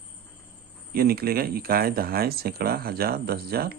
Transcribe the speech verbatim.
ये निकलेगा इकाई, दहाई, सैकड़ा, हजार, दस हजार,